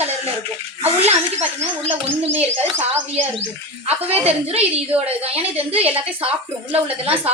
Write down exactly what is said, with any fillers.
கலர்ல இருக்கும். உள்ள அமைக்கி பாத்தீங்கன்னா உள்ள ஒண்ணுமே இருக்காது, சாவியா இருக்கும். அப்பவே தெரிஞ்சிடும் இது இதோட இதுதான். ஏன்னா இது வந்து எல்லாத்தையும் சாப்பிடும், உள்ள உள்ளதெல்லாம்